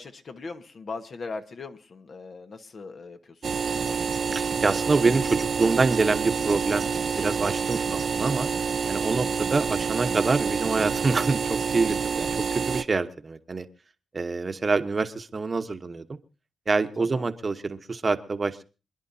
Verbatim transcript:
Başa çıkabiliyor musun? Bazı şeyleri erteliyor musun? Eee, nasıl, eee, yapıyorsun? Ya, aslında bu benim çocukluğumdan gelen bir problem. Biraz aştım şu anda ama, yani, o noktada aşana kadar benim hayatımdan çok şey götürdü. Yani, çok kötü bir şey ertelemek. Hani, eee, mesela üniversite sınavına hazırlanıyordum. Ya, o zaman çalışırım, şu saatte başlarım